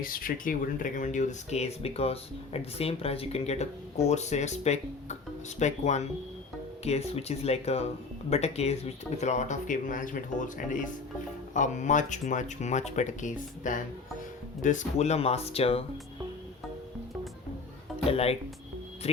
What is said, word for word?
I strictly wouldn't recommend you this case because at the same price you can get a Corsair spec spec one case, which is like a better case with, with a lot of cable management holes, and is a much much much better case than this Cooler Master Elite